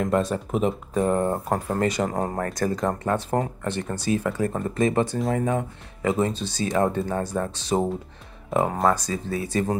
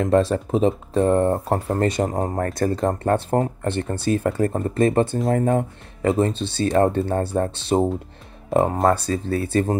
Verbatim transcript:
Members, I put up the confirmation on my Telegram platform. As you can see, if I click on the play button right now, you're going to see how the Nasdaq sold uh, massively. It even